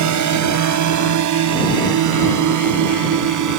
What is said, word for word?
(no speech)